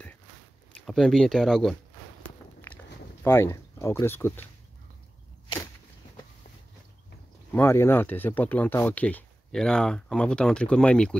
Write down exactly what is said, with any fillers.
Uite. Avem vinete Aragon. Faine. Au crescut. Mari, înalte. Se pot planta ok. Era, am avut anul trecut mai micuț.